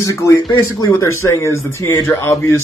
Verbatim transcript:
Basically, basically what they're saying is the teenager obviously